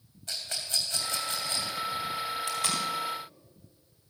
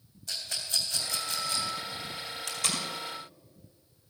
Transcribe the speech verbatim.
(no speech)